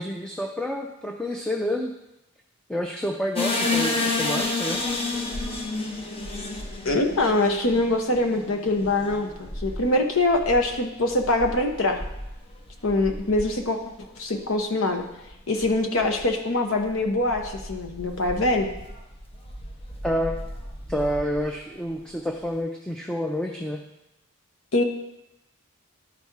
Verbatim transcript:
de ir só pra, pra conhecer mesmo. Eu acho que seu pai gosta de tomate, né? Não, acho que ele não gostaria muito daquele bar, não. Porque, primeiro que eu, eu acho que você paga pra entrar. Tipo, mesmo se, co- se consumir água. E segundo que eu acho que é tipo uma vibe meio boate, assim, né? Meu pai é velho. Ah, tá. Eu acho que o que você tá falando é que tem show à noite, né? E